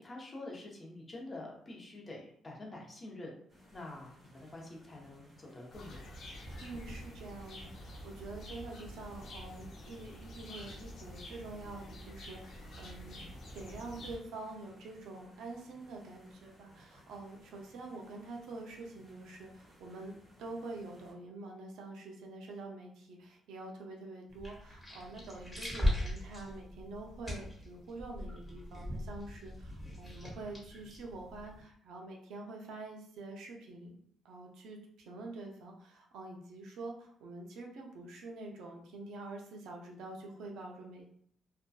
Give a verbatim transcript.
他说的事情你真的必须得百分百信任，那你们的关系才能走得更远。嗯，是这样的。我觉得真的就像嗯异异地恋父母最重要的就是嗯得让对方有这种安心的感觉吧。嗯，首先我跟他做的事情就是，我们都会有抖音嘛，那像是现在社交媒体也要特别特别多，呃，那抖音就是我跟他每天都会就是互用的一个地方，那像是，呃我们会去续火花，然后每天会发一些视频，然后去评论对方，嗯、以及说我们其实并不是那种天天二十四小时都要去汇报说每